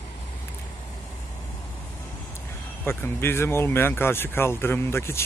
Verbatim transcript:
Bakın bizim olmayan karşı kaldırımdaki